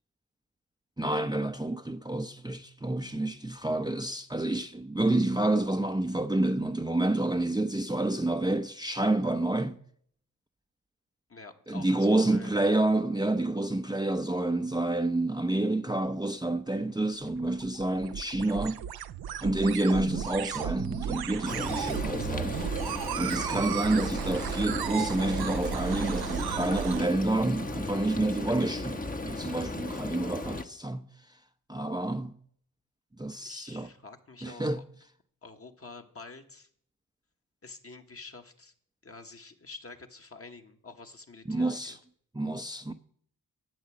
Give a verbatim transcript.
Nein, wenn Atomkrieg ausbricht, glaube ich nicht. Die Frage ist, also ich, wirklich die Frage ist, was machen die Verbündeten? Und im Moment organisiert sich so alles in der Welt scheinbar neu. Ja, Die auch als großen Modell. Player, ja, die großen Player sollen sein Amerika, Russland denkt es und möchte es sein, China und Indien möchte es auch sein und wird es auch ein Stück weit sein. Und es kann sein, dass sich da vier große Mächte darauf einigen, dass diese kleineren Länder einfach nicht mehr die Rolle spielen, wie zum Beispiel Ukraine oder Pakistan. Aber das, Ich ja. frage mich auch, ob Europa bald es irgendwie schafft, ja, sich stärker zu vereinigen, auch was das Militär angeht. Muss, muss.